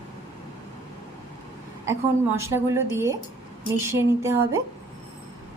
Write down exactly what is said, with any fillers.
এখন মশলাগুলো দিয়ে মিশিয়ে নিতে হবে।